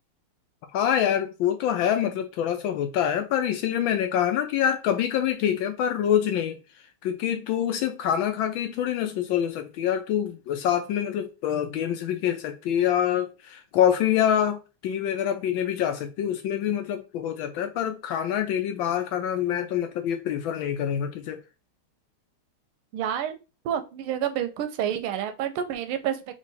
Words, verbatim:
हाँ यार, वो तो है, मतलब थोड़ा सा होता है, पर इसीलिए मैंने कहा ना कि यार कभी कभी ठीक है पर रोज नहीं। क्योंकि तू सिर्फ खाना खा के ही थोड़ी ना सो सो सकती है यार, तू साथ में मतलब गेम्स भी खेल सकती है, या कॉफी या टी वगैरह पीने भी जा सकती है, उसमें भी मतलब हो जाता है। पर खाना डेली बाहर खाना मैं तो मतलब ये प्रीफर नहीं करूंगा तुझे। यार तू अपनी जगह बिल्कुल सही कह रहा है, पर तो मेरे पर्सपेक्टिव